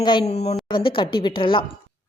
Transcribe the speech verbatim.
தேங்காய் முன்னே வந்து கட்டி விட்டுறலாம்.